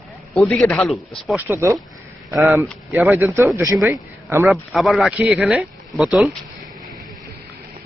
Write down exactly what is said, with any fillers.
ওদিকে ঢালু স্পষ্টত। ইয়া ভাই দেন তো জসিম ভাই, আমরা আবার রাখি এখানে বোতল।